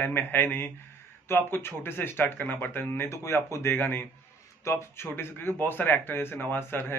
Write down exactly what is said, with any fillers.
में है नहीं, तो आपको छोटे से स्टार्ट करना पड़ता है, नहीं तो कोई आपको देगा नहीं। तो आप छोटे से, क्योंकि बहुत सारे एक्टर जैसे नवाज सर है,